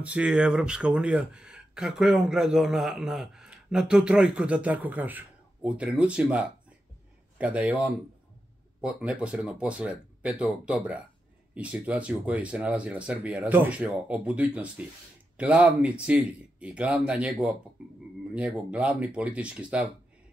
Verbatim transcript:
Evropska unija, kako je on gledao na, na, na tu trojku, da tako kažem? U trenucima kada je on po, neposredno posle petog oktobra i situaciju u kojoj se nalazila Srbija razmišljao o budućnosti, glavni cilj i glavna njegov, njegov glavni politički stav